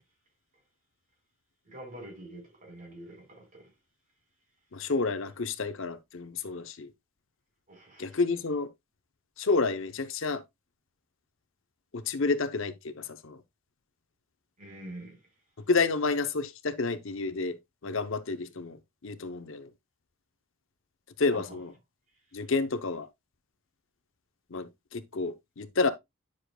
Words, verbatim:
頑張る理由とかになり得るのかなと思う。まあ、将来楽したいからっていうのもそうだし、逆にその将来めちゃくちゃ落ちぶれたくないっていうかさ、そのうん特大のマイナスを引きたくないっていう理由で、まあ、頑張ってる人もいると思うんだよね。例えばその受験とかは、まあ、結構言ったら